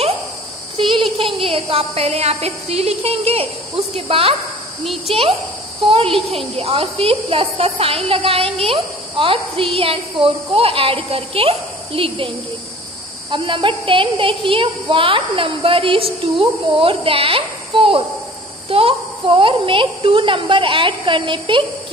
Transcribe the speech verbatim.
Three लिखेंगे। तो आप पहले यहाँ पे थ्री लिखेंगे, उसके बाद नीचे फोर लिखेंगे और फिर प्लस का साइन लगाएंगे और थ्री एंड फोर को ऐड करके लिख देंगे। अब नंबर टेन देखिए, what number is to more than four. तो फोर में टू नंबर ऐड करने पे